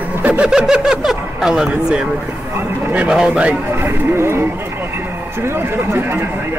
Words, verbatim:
I love it, Sammy. We have a whole night.